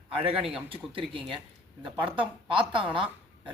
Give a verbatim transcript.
அழகாக நீங்கள் அமைச்சு கொடுத்துருக்கீங்க. இந்த படத்தை பார்த்தாங்கன்னா